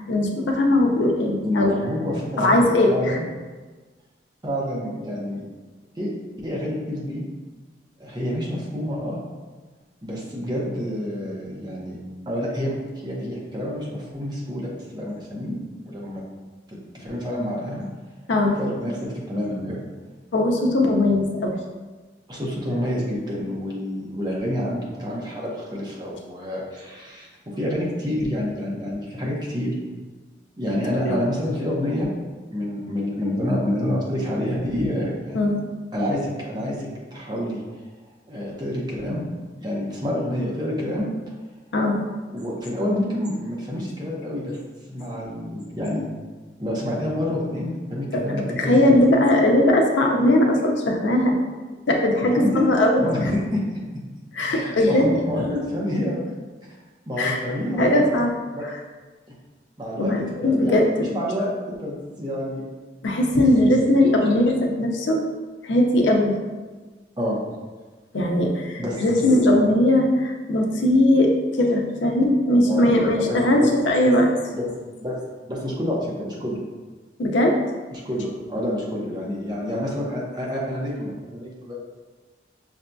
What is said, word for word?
مش ببقى فاهمة هو بيقول ايه او او عايز ايه. فعلا يعني في في اغاني كتير دي هي مش مفهومه، اه بس بجد آه، يعني اه لا هي هي هي كلامها مش مفهوم بسهوله، بس لما تفهميه ولما ت- تفهمي فعلا معناها اه هتلاقي الاغنيه اختلفت تماما بجد. هو صوته مميز قوي. صوت صوته مميز جدا، وال... والاغاني عنده بتعمل حاله مختلفه، و... وفي اغاني كتير يعني يعني يعني في حاجات كتير. يعني انا انا مثلا في اغنيه من من من اللي انا من اللي انا قلت لك عليها دي، آه، آه، مم. انا عايزك انا عايزك تحاولي آه، تقري الكلام، يعني تسمع الاغنيه وتقري الكلام. اه وفي الاول ممكن ما تفهميش الكلام قوي، بس مع ال... يعني لو سمعتها مره واتنين هتفهمي الكلام كويس تخيل قوي. ليه بقى ليه بقى اسمع اغنية انا اصلا مش فاهماها؟ لا دي حاجة ما صعبة قوي. ما هو بجد ما هو انت هتفهميها بقى، ما هو هتفهميها حاجة بقى صعبة. ب- مع الوقت، وبعدين يعني بجد مش مع الوقت بس يعني. بحس ان رتم الاغنية ذات نفسه هادي قوي. اه يعني رتم بس الأغنية بطيء كده، فاهم؟ مش ما, ما بس يشتغلش في أي وقت. بس بس بس مش كله على فكره، مش كله. بجد. مش كله اه لا مش كله، يعني يعني يعني مثلا أ- أ- انا نجم انا نجم بقى.